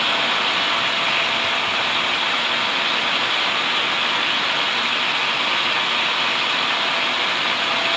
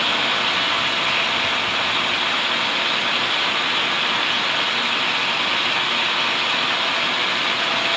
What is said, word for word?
(no speech)